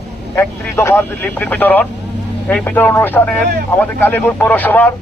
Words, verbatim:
একত্রিশ দফার লিফলেট বিতরণ। এই বিতরণ অনুষ্ঠানের আমাদের কালীগঞ্জ পৌরসভার